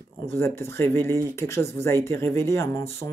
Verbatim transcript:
On vous a peut-être révélé, quelque chose vous a été révélé, un mensonge.